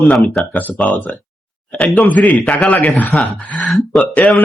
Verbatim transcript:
দামি তার কাছে পাওয়া যায়, একদম ফ্রি, টাকা লাগে না। তো